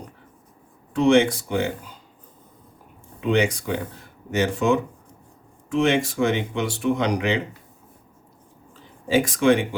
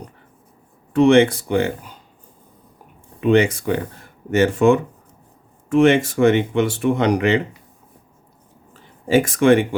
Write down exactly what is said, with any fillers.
two x square, two x square. Therefore two x square equals to one hundred, x square equals